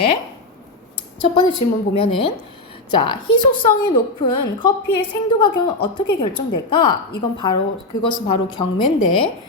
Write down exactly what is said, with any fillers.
첫 번째 질문 보면은 자, 희소성이 높은 커피의 생두 가격은 어떻게 결정될까? 이건 바로 그것은 바로 경매인데